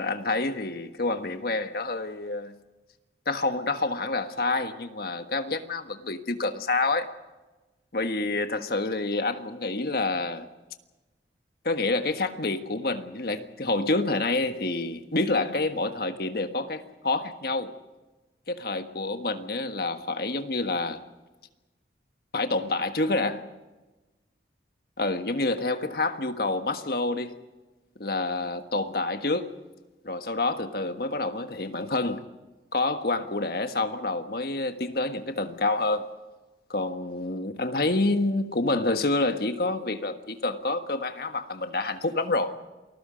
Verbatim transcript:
Anh thấy thì cái quan điểm của em thì nó hơi nó không nó không hẳn là sai, nhưng mà cái cảm giác nó vẫn bị tiêu cực sao ấy. Bởi vì thật sự thì anh vẫn nghĩ là có nghĩa là cái khác biệt của mình với lại hồi trước thời nay thì biết là cái mỗi thời kỳ đều có các khó khác nhau. Cái thời của mình ấy là phải giống như là phải tồn tại trước cái đã. Ừ, giống như là theo cái tháp nhu cầu Maslow đi, là tồn tại trước, rồi sau đó từ từ mới bắt đầu mới thể hiện bản thân, có của ăn của để, xong bắt đầu mới tiến tới những cái tầng cao hơn. Còn anh thấy của mình thời xưa là chỉ có việc là chỉ cần có cơm ăn áo mặc là mình đã hạnh phúc lắm rồi.